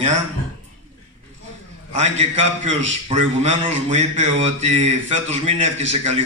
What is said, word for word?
Αν και κάποιος προηγουμένως μου είπε ότι φέτος μην εύχεσαι καλή